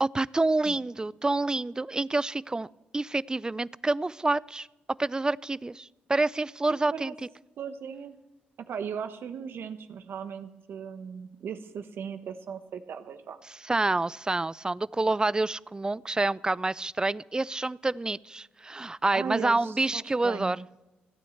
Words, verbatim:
Opa, tão lindo, tão lindo, em que eles ficam efetivamente camuflados ao pé das orquídeas. Parecem flores Parece autênticas. florzinha. Epá, eu acho-os nojentos, mas realmente, hum, esses assim até são aceitáveis, vá. São, são, são. Do que o louva-a-Deus comum, que já é um bocado mais estranho, esses são muito bonitos. Ai, mas Ai, há um esses bicho são que eu adoro. estranhos.